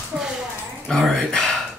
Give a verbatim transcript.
Four. All right.